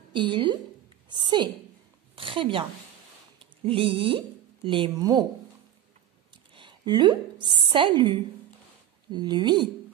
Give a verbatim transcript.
il sait. Très bien. Lis les mots. Le salut. Lui.